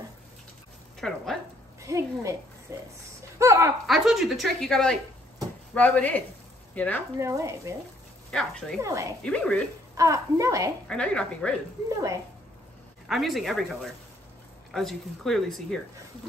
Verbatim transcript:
Try to what? Pigment this. Oh, I told you the trick. You gotta like rub it in, you know? No way, really? Yeah, actually. No way. You being rude? Uh, no way. I know you're not being rude. No way. I'm using every color, as you can clearly see here.